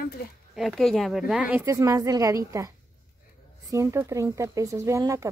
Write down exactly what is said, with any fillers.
Amplia. Aquella, ¿verdad? Esta es más delgadita. ciento treinta pesos. Vean la capa.